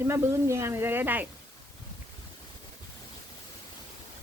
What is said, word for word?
มาบื้นยังไงได้ได้